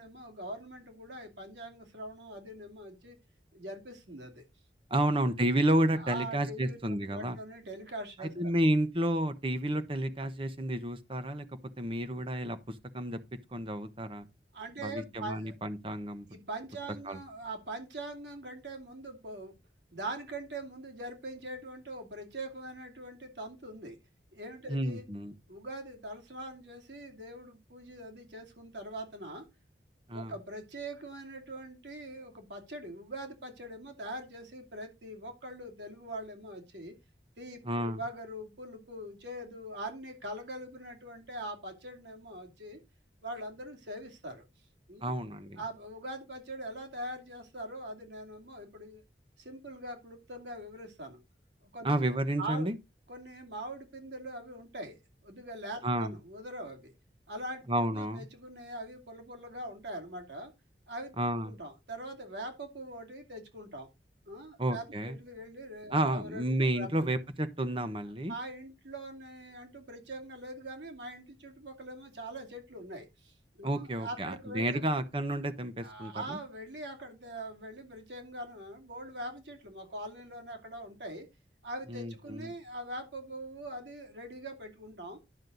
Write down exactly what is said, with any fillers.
ఏమో గవర్నమెంట్ కూడా ఈ పంచాంగ శ్రవణం అదినేమో వచ్చి జరిపిస్తుంది అది. అవునవును. టీవీలో గూడా ఆ! టెలికాస్ట్ టీవీలో చేస్తుంది గదా! వెంటనే టెలికాస్ట్ అయితే మీ చేస్తారు. ఇంట్లో టీవీలో టెలికాస్ట్ చేసింది జూస్తారా? లేకపోతే మీరు గూడా ఇలా పుస్తకం తెప్పించుకొని చదువుతారా? అంటే ప భవిష్యవాణి, పంచాంగం ఈ పు పంచాంగం పుస్తకాలు. ఆ పంచాంగం కంటే ముందు పో దానికంటే ముందు జరిపించేటువంటి ఒక ప్రత్యేకమైనటువంటి తంతుంది. ఏమిటది? హుహు. ఉగాది తలస్నానం చేసి దేవుడు పూజ అది చేసుకున్న తర్వాతన ఒక ఆ! ప్రత్యేకమైనటువంటి ఒక పచ్చడి, ఉగాది పచ్చడేమో తయారు చేసి ప్రతి ఒక్కళ్ళు తెలుగు వాళ్ళేమో వచ్చి తీపి, ఆ! వగరు, పులుపు, చేదు అన్నీ కలగలిపినటువంటి ఆ పచ్చడినేమో వచ్చి వాళ్ళందరూ సేవిస్తారు. హ్మ్. అవునండి. ఆ ఉగాది పచ్చడి ఎలా తయారు చేస్తారో అది నేనేమో ఇప్పుడు సింపుల్‌గా, క్లుప్తంగా వివరిస్తాను. ఆ! కొన్ని మావి వివరించండి. కొన్ని మామిడి పిందెలు అవి ఉంటాయి. కొద్దిగా ఆ! లేతగాను ముదరవవి. అలాంటివేమో అవును. తెచ్చుకుని అవి పుల్ల పుల్లగా ఉంటాయన్నమాట. అవి ఆ! తెచ్చుకుంటాం. తర్వాత వేప పువ్వు ఒకటి తెచ్చుకుంటాం. ఆ! వేప ఓకే. చెట్టుకి వెళ్ళి రె ఆ! రెండు, మీ మూడు వేప ఇంట్లో వేప చెట్టుందా మళ్ళీ? మా ఇంట్లోనే అంటూ ప్రత్యేకంగా లేదు గానీ, మా ఇంటి చుట్టుపక్కలేమో చాలా చెట్లున్నాయి. హ్మ్. ఓకే. ఓకే. ఆ! అక్కడికి వెళ్ళి నేరుగా అక్కడి నుండే ఆ! తెంపేసుకుంటారా? వెళ్ళి అక్కడ తే వెళ్ళి ప్రత్యేకంగాను బోలెడు వేప చెట్లు మా కాలనీలోనే అక్కడ ఉంటాయి. అవి హుహు. తెచ్చుకుని ఆ వేప పువ్వు అది రెడీగా పెట్టుకుంటాం.